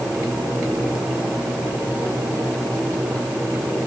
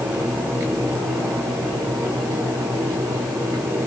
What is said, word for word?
(no speech)